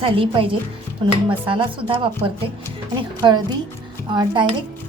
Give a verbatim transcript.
झाली पाहिजे म्हणून मसालासुद्धा वापरते आणि हळदी डायरेक्ट